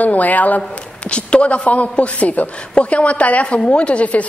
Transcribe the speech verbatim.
ela de toda forma possível, porque é uma tarefa muito difícil.